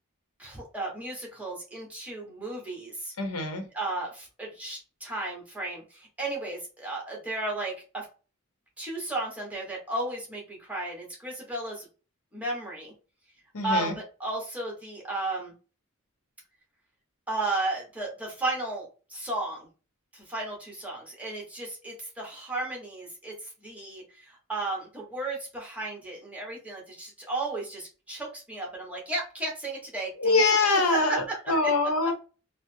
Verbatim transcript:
pl uh, musicals into movies, Mhm. uh, f uh, sh time frame. Anyways, uh, there are, like, a f two songs on there that always make me cry, and it's Grizzabella's "Memory," um, Mhm. but also the, um uh, the the final song, the final two songs, and it's just it's the harmonies, it's the, um, the words behind it and everything like this just always just chokes me up, and I'm like, "Yep, can't sing it today, dang it." Yeah. Aw.